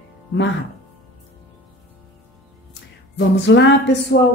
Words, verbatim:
Mahalo. Vamos lá, pessoal.